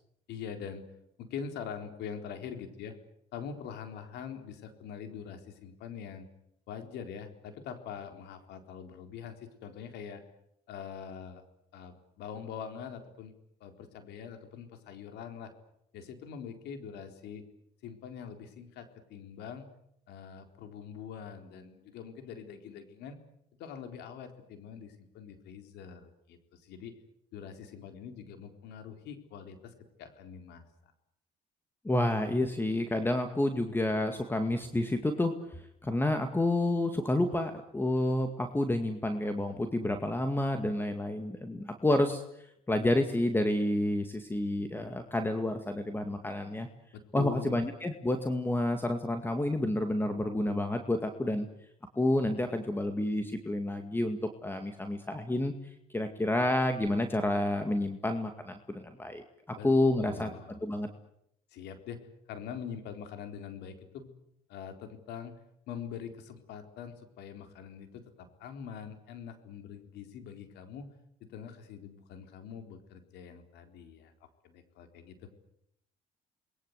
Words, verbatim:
Iya, dan mungkin saranku yang terakhir gitu ya, kamu perlahan-lahan bisa kenali durasi simpan yang wajar ya, tapi tanpa menghafal terlalu berlebihan sih. Contohnya kayak, eee eee, bawang-bawangan ataupun, eee, percabaian ataupun sayuran lah. Biasanya itu memiliki durasi simpan yang lebih singkat ketimbang, eee, perbumbuan dan juga mungkin dari daging-dagingan itu akan lebih awet ketimbang disimpan di freezer gitu sih. Jadi durasi simpan ini juga mempengaruhi kualitas ketika akan dimasak. Wah, iya sih, kadang aku juga suka miss di situ tuh, karena aku suka lupa, eee, aku udah nyimpan kayak bawang putih berapa lama dan lain-lain, dan aku harus pelajari sih dari sisi, eee, kadaluarsa dari bahan makanannya. Wah, makasih Betul. banyak ya buat semua saran-saran kamu, ini bener-bener berguna banget buat aku dan aku nanti akan coba lebih disiplin lagi untuk, eee, misah-misahin kira-kira gimana cara menyimpan makananku dengan baik. Aku ngerasa Betul. terbantu banget. Siap deh, karena menyimpan makanan dengan baik itu, eee, tentang memberi kesempatan supaya makanan itu tetap aman, enak, dan bergizi bagi kamu di tengah kesibukan kamu bekerja yang tadi ya. Oke deh kalau kayak gitu.